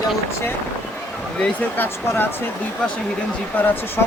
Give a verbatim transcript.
এটা হচ্ছে রেসের কাজ করা আছে, দুই পাশে হিডেন জিপার আছে, সব